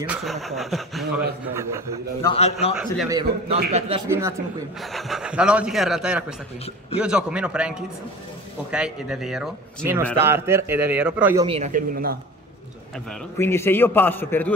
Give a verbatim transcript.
Io non sono d'accordo. No, no, ce li avevo. No, aspetta, adesso vieni un attimo qui. La logica in realtà era questa qui. Io gioco meno Prankids, ok, ed è vero. Sì, meno è vero. Starter, ed è vero. Però io ho Mina che lui non ha. È vero. Quindi se io passo per due